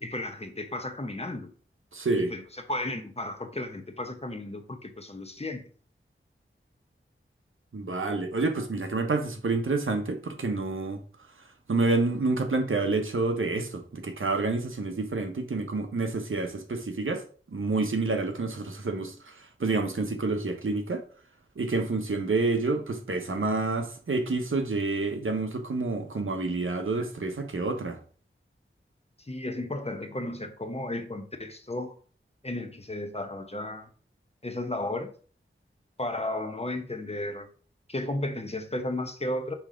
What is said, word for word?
y pues la gente pasa caminando. Y Sí, pues no se pueden enojar porque la gente pasa caminando porque pues son los clientes. vale. Oye, pues mira que me parece súper interesante porque no, no me había nunca planteado el hecho de esto, de que cada organización es diferente y tiene como necesidades específicas, muy similar a lo que nosotros hacemos, pues digamos que en psicología clínica, y que en función de ello, pues pesa más X o Y, llamémoslo como, como habilidad o destreza que otra. Sí, es importante conocer como el contexto en el que se desarrolla esas labores para uno entender qué competencias pesan más que otras